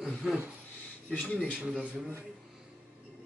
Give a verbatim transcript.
Я ж не niks się odezwie.